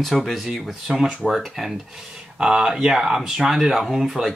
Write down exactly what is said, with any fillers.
so busy with so much work, and uh, yeah, I'm stranded at home for like